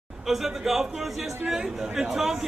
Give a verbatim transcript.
I was at the golf course yesterday, and Tom came